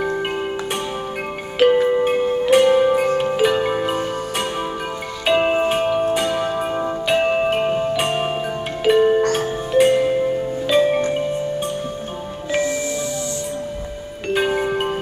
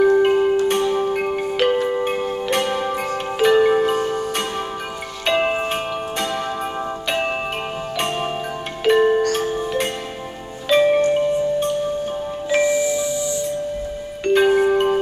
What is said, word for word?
(no speech)